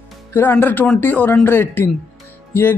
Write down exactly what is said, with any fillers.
फिर under twenty और under eighteen ये